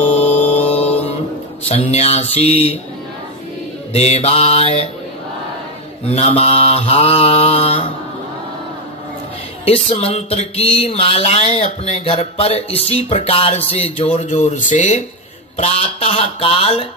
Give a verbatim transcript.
ओम सन्यासी देवाय नमः। इस मंत्र की मालाएं अपने घर पर इसी प्रकार से जोर जोर से प्रातः काल